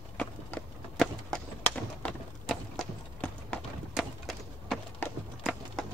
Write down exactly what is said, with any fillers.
(no speech)